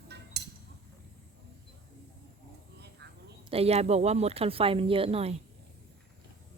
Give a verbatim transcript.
แต่ยายบอกว่ามดคันไฟมันเยอะหน่อย